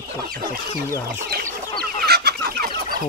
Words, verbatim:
That's a sea, uh,